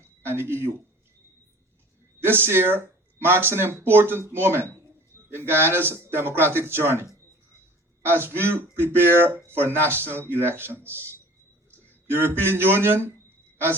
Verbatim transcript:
and the E U. This year marks an important moment in Guyana's democratic journey as we prepare for national elections. The European Union